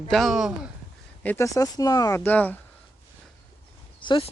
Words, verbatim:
Да, это сосна, да. Сосна.